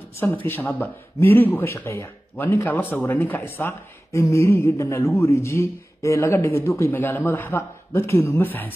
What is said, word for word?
sanadkii shanaad ba meerigu ka shaqeeya waa ninka la sawiray ninka Isaaq ee meeriga dhanna lagu wareejiyay ee laga dhigay duqi magaalo madaxda dadkeenu ma fahan